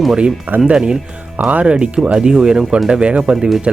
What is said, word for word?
முறையும் அந்த அணியில் ஆறு அடிக்கும் அதிக உயரம் கொண்ட வேகப்பந்து வீச்சாளர்